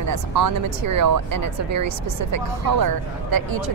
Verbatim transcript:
that's on the material, and it's a very specific color that each of